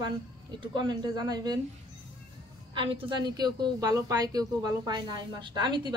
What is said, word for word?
একটু কমেন্টে জানাইবেন। আমি তো জানি কেউ কেউ ভালো পায়, কেউ কেউ ভালো পায় না এই মাছটা। আমি